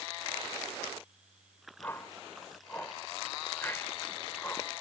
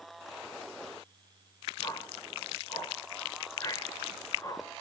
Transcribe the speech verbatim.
(no speech)